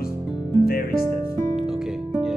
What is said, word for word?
very stiff. Okay, yeah.